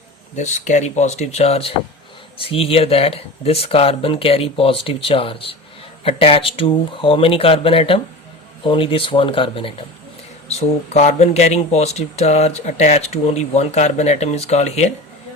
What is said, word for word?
this carry positive charge. See here that this carbon carry positive charge attached to how many carbon atom? Only this one carbon atom. So carbon carrying positive charge attached to only one carbon atom is called here